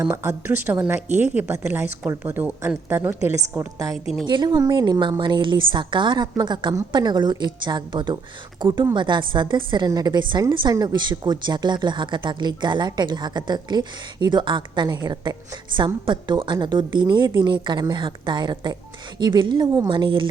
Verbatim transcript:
ನಮ್ಮ ಅದೃಷ್ಟವನ್ನ ಹೇಗೆ ಬದಲಾಯಿಸ್ಕೊಳ್ಬೋದು ಅಂತಾನು ತಿಳಿಸ್ಕೊಡ್ತಾ ಇದ್ದೀನಿ. ಕೆಲವೊಮ್ಮೆ ನಿಮ್ಮ ಮನೆಯಲ್ಲಿ ಸಕಾರಾತ್ಮಕ ಕಂಪನಗಳು ಹೆಚ್ಚಾಗ್ಬೋದು. ಕುಟುಂಬದ ಸದಸ್ಯರ ನಡುವೆ ಸಣ್ಣ ಸಣ್ಣ ವಿಷಯಕ್ಕೂ ಜಗಳಗಳು ಹಾಕೋದಾಗ್ಲಿ ಗಲಾಟೆಗಳು ಹಾಕೋದಾಗ್ಲಿ ಇದು ಆಗ್ತಾನೆ ಇರುತ್ತೆ. ಸಂಪತ್ತು ಅನ್ನೋದು ದಿನೇ ದಿನೇ ಕಡಿಮೆ ಆಗ್ತಾ ಇರುತ್ತೆ. ಇವೆಲ್ಲವೂ ಮನೆಯಲ್ಲಿ